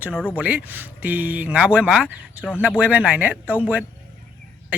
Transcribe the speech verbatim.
ကျွန်တော်တို့ဗောလေဒီငါးပွဲမှာကျွန်တော်နှစ်ပွဲပဲနိုင်တယ်သုံးပွဲ